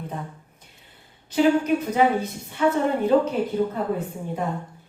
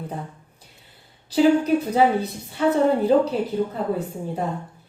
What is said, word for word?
출애굽기 구 장 이십사 절은 이렇게 기록하고 있습니다.